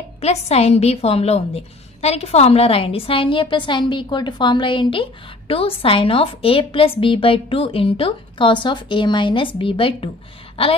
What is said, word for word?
Plus sign B formula ఉంది. దానికి formula రాయండి. Sign A plus sign B equal to formula ఏంటి? Two sine of A plus B by two into cos of A minus B by two. అలాగే